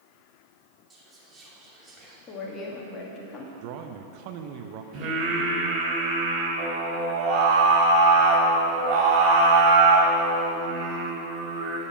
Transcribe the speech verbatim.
Who are you and where did you come from? Drawing and cunningly rough.